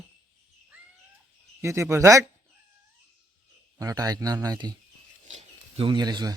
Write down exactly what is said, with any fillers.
येते परत मला वाटतं ऐकणार नाही ती घेऊन गेल्याशिवाय.